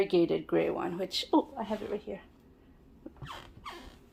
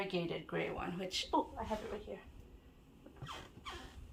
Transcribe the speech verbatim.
variegated gray one, which, oh, I have it right here.